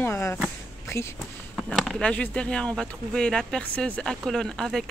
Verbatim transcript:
Euh, pris. Donc là juste derrière on va trouver la perceuse à colonne avec